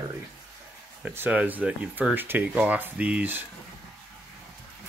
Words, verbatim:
It says that you first take off these